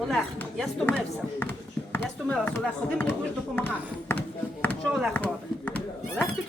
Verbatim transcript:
Олег, я стомився. Я стомилась, Олег, ходи мені будеш допомагати. Що Олег робить? Олег